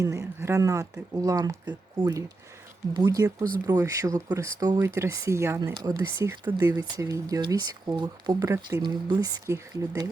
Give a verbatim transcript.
гранати, уламки, кулі, будь-яку зброю, що використовують росіяни, од усіх, хто дивиться відео, військових, побратимів, близьких людей.